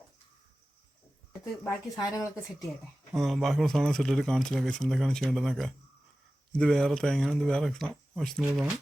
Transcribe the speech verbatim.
ബാക്കി സാധനങ്ങളൊക്കെ സെറ്റ് ചെയ്യട്ടെ. ആ ബാക്കിയുള്ള സാധനം സെറ്റ് ചെയ്ത് കാണിച്ചില്ല ഗൈസ് എന്തൊക്കെയാണ് ചെയ്യേണ്ടതെന്നൊക്കെ. ഇത് വേറെ തേങ്ങ, ഇത് വേറെ ആവശ്യത്തിനുള്ളതാണ്.